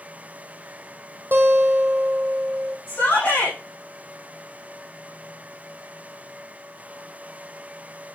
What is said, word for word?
(no speech)